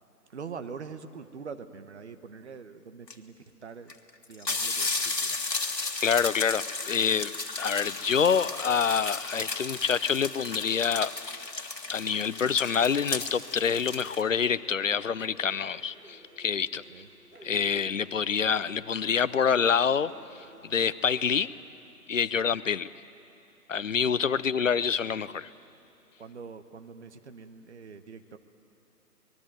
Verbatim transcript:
los valores de su cultura también, ¿verdad? Y ponerle donde tiene que estar, digamos, lo que es su cultura. Claro, claro. Eh, a ver, yo a, a este muchacho le pondría a nivel personal en el top tres de los mejores directores afroamericanos que he visto. Eh, le, podría, le pondría por al lado de Spike Lee y de Jordan Peele. A mi gusto particular ellos son los mejores. Cuando, cuando me decís también eh, director